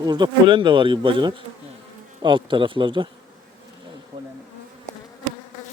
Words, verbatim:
Orada polen de var gibi bacanak. Alt taraflarda.